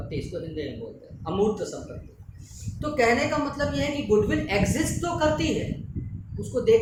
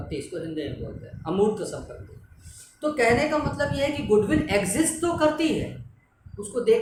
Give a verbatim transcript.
इसको हिंदी में बोलते हैं अमूर्त संपत्ति। तो कहने का मतलब यह है कि गुडविल एग्जिस्ट तो करती है, उसको देख